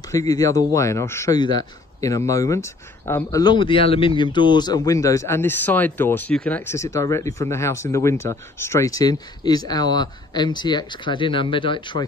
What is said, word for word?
completely the other way, and I'll show you that in a moment, um, along with the aluminium doors and windows and this side door, so you can access it directly from the house in the winter straight in, is our M T X cladding, our Medite Tri